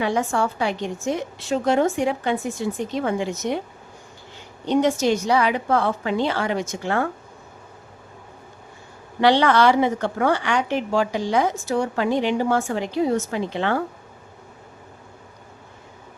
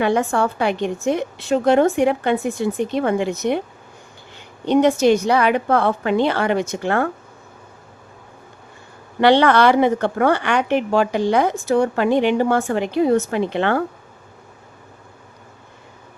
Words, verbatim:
நல்லா சாஃப்ட் ஆகிருச்சு. சுகரும் சிரப் கன்சிஸ்டன்சிக்கு வந்துருச்சு. இந்த ஸ்டேஜில் அடுப்பை ஆஃப் பண்ணி ஆற வச்சுக்கலாம். நல்லா ஆறுனதுக்கப்புறம் ஏர்டைட் பாட்டிலில் ஸ்டோர் பண்ணி ரெண்டு மாதம் வரைக்கும் யூஸ் பண்ணிக்கலாம்.